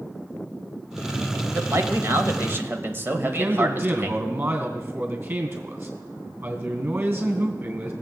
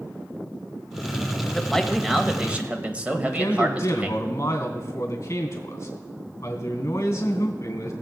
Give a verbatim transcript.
Is it likely now that they should have been so heavy in harvesting? They did about a mile before they came to us. By their noise and whooping,